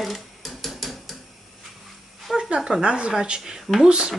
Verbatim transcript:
można to nazwać mus